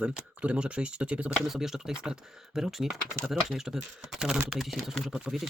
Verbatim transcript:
który może przyjść do ciebie. Zobaczymy sobie jeszcze tutaj start wyroczni. Co ta wyrocznia jeszcze by chciała nam tutaj dzisiaj coś może podpowiedzieć.